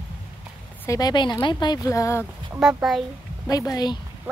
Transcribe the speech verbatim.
Say bye-bye na. Bye-bye vlog. Bye-bye. Bye-bye.